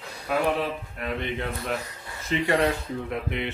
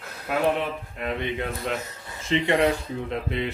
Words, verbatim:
feladat elvégezve, sikeres küldetés.